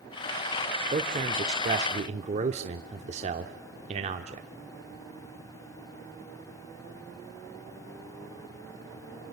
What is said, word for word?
Both terms express the engrossment of the self in an object.